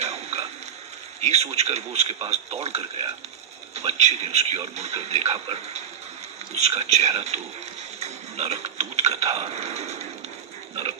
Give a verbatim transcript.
होगा। ये सोचकर वो उसके पास दौड़ कर गया। बच्चे ने उसकी ओर मुड़कर देखा पर उसका चेहरा तो नरक दूत का था। नरक